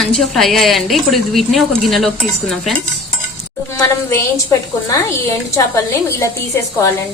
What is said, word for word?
మంచిగా ఫ్రై అయ్యండి. ఇప్పుడు వీటిని ఒక గిన్నెలోకి తీసుకుందాం ఫ్రెండ్స్. మనం వేయించి పెట్టుకున్న ఈ ఎండు చేపల్ని ఇలా తీసేసుకోవాలండి.